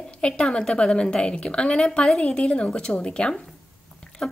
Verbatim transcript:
എട്ടാമത്തെ പദം എന്തായിരിക്കും? അങ്ങനെ പല രീതിയിൽ നമുക്ക് ചോദിക്കാം.